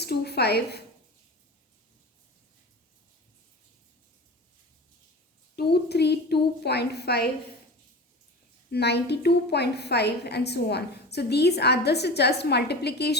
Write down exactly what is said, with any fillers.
two five, two thirty-two point five, ninety-two point five, and so on. So these are, this is just multiplication